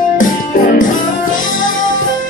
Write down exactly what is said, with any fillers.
(no speech)